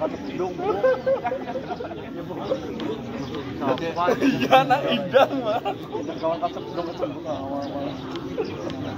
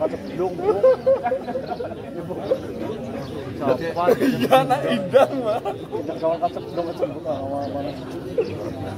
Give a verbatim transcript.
Anak idang mah.